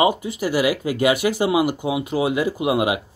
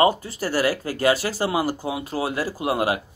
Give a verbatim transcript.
alt üst ederek ve gerçek zamanlı kontrolleri kullanarak